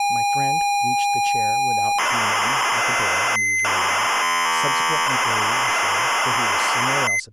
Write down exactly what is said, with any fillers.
My friend reached the chair without coming in at the door in the usual way. Subsequent inquiry showed that he was somewhere else at